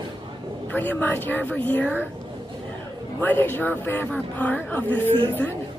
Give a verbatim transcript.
pretty much every year. What is your favorite part of the season?